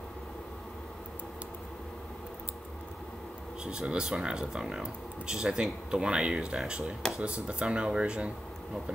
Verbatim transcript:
So this one has a thumbnail, which is I think the one I used actually. So this is the thumbnail version. Open